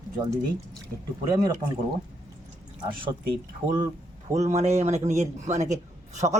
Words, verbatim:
জল দিয়ে দিই, একটু পরে আমি রোপণ করব। আর সত্যি ফুল ফুল মানে মানে নিজের মানে কি সকাল